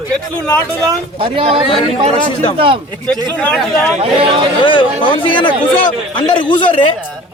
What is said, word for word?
చెట్లు నాటుదాం, పర్యావరణాన్ని పరిరక్షిద్దాం. చెట్లు నాటుదాం. అందరు కూర్చోరే.